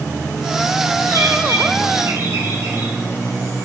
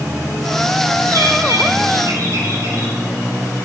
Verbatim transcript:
(no speech)